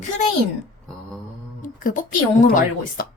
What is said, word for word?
크레인 아... 그 뽑기용으로 알고 있어.